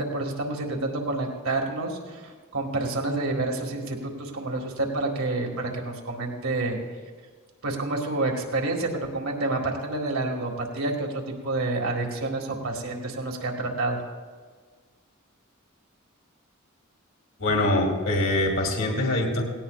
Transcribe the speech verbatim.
Por eso estamos intentando conectarnos con personas de diversos institutos como los de usted para que, para que nos comente pues cómo es su experiencia, pero coménteme, aparte de la ludopatía, ¿qué otro tipo de adicciones o pacientes son los que han tratado? Bueno, eh, pacientes adictos